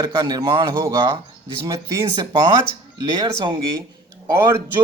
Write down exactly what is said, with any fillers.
का निर्माण होगा जिसमें तीन से पाँच लेयर्स होंगी और जो